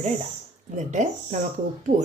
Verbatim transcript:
ഇടാം. എന്നിട്ട് നമുക്ക് ഉപ്പ്